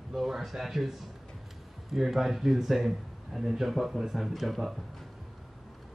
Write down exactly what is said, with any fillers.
lower our statures, you're invited to do the same, and then jump up when it's time to jump up.